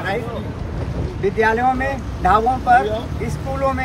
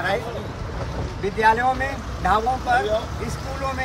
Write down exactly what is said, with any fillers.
विद्यालयों में, ढाबों पर, स्कूलों में